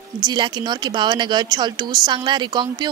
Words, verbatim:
जिला किन्नौर के भावनगर, छल्टू, सांगला, रिकांगपिओ